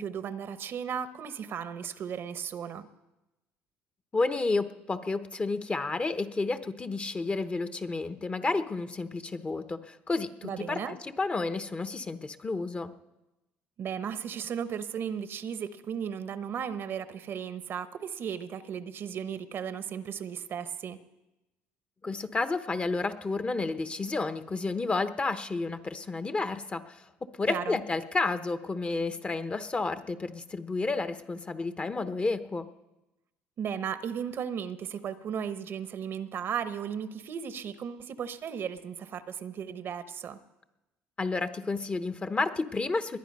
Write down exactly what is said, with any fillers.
dove andare a cena, come si fa a non escludere nessuno? Poni op- poche opzioni chiare e chiedi a tutti di scegliere velocemente, magari con un semplice voto, così Va tutti bene? partecipano e nessuno si sente escluso. Beh, ma se ci sono persone indecise che quindi non danno mai una vera preferenza, come si evita che le decisioni ricadano sempre sugli stessi? In questo caso fai allora a turno nelle decisioni, così ogni volta scegli una persona diversa, oppure Chiaro? affidati al caso, come estraendo a sorte per distribuire la responsabilità in modo equo. Beh, ma eventualmente se qualcuno ha esigenze alimentari o limiti fisici, come si può scegliere senza farlo sentire diverso? Allora ti consiglio di informarti prima su